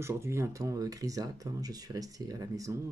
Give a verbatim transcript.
Aujourd'hui, un temps euh, grisâtre, hein, je suis restée à la maison.